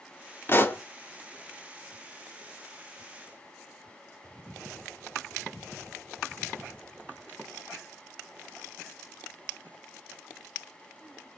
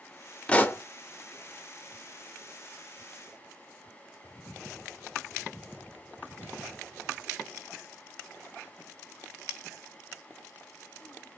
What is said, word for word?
(no speech)